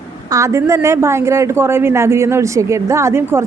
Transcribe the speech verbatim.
ആദ്യം തന്നെ ഭയങ്കരമായിട്ട് കുറേ വിനാഗിരിയൊന്നും ഒഴിച്ചേക്കരുത്. ആദ്യം കുറച്ച്